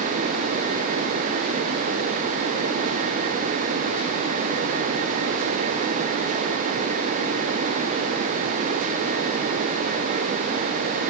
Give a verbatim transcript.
(no speech)